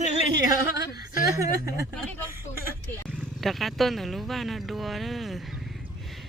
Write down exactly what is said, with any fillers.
Dah kata nak lupa nak dua dah.